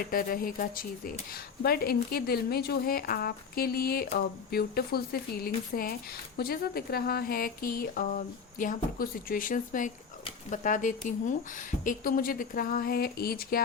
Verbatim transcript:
Better रहेगा चीज़ें। But इनके दिल में जो है आपके लिए ब्यूटीफुल से फीलिंग्स हैं। मुझे ऐसा दिख रहा है कि यहाँ पर कुछ सिचुएशंस में बता देती हूँ। एक तो मुझे दिख रहा है एज गैप